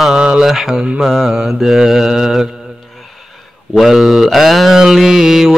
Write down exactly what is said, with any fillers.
حمادا والآل